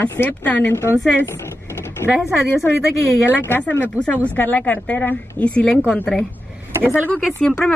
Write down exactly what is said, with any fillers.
aceptan. Entonces, gracias a Dios, ahorita que llegué a la casa me puse a buscar la cartera y sí la encontré. Es algo que siempre me